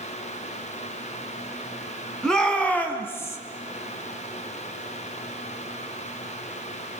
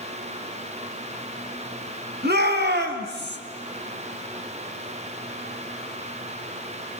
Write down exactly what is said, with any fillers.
Lance!